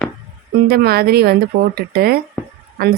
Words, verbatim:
இந்த மாதிரி வந்து போட்டுட்டு அந்த